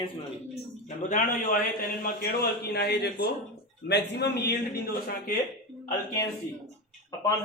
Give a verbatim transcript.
ॿुधाइणो इहो आहे त हिननि मां कहिड़ो अल्कीन आहे जेको मैक्सिमम यील्ड ॾींदो असांखे अल्केन्स जी अपॉन